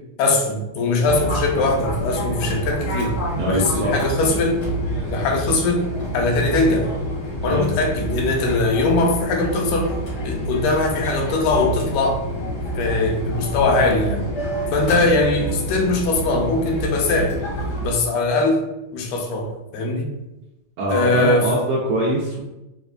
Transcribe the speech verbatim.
اسهم، ومش اسهم في شركه واحده، اسهم في شركات كتير، بس حاجه خسرت حاجه خسرت حاجه تاني تنجح. وانا متاكد ان انت يوم ما في حاجه بتخسر قدامها في حاجه بتطلع وبتطلع بمستوى عالي يعني. فانت يعني ستيل مش خسران، ممكن تبقى ساعد بس على الاقل مش خسران، فاهمني؟ اه آه، افضل كويس